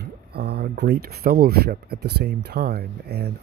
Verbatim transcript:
uh, great fellowship at the same time, and